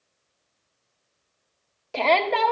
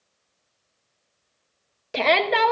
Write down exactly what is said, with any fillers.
ten dollars?